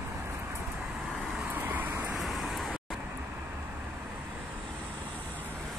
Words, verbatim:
(no speech)